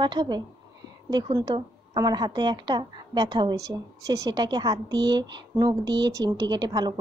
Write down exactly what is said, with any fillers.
পাঠাবে। দেখুন তো আমার হাতে একটা ব্যথা হয়েছে, সে সেটাকে হাত দিয়ে নখ দিয়ে চিমটি কেটে ভালো